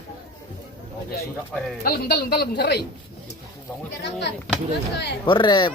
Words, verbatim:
Talong talong talong saray. Corre.